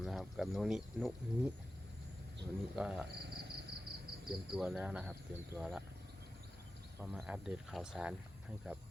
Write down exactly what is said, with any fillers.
นะครับกับโนนินุนิโนนิก็เตรียมตัวแล้วนะครับเตรียมตัวแล้วก็มาอัปเดตข่าวสารให้กับ